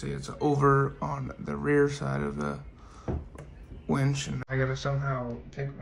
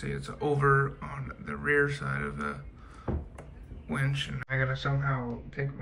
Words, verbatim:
See, it's over on the rear side of the winch, and I gotta somehow take